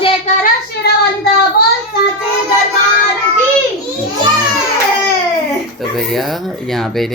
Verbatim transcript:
जयकारा शेरावाली दा बोल साचे दरबार की जय। तो भैया यहाँ पे